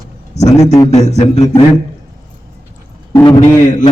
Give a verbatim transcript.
சந்தித்து விட்டு சென்றிருக்கிறேன். உள்ளபடியே